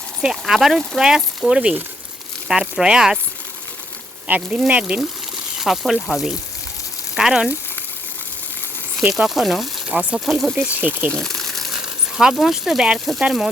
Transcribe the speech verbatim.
সে আবারও প্রয়াস করবে, তার প্রয়াস একদিন না একদিন সফল হবেই, কারণ সে কখনো অসফল হতে শেখেনি। সমস্ত ব্যর্থতার মধ্যে